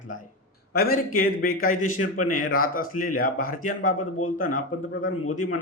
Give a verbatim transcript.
अमेरिकेत बेकायदेशीरपणे राहत असलेल्या भारतीयांबाबत बोलताना पंतप्रधान मोदी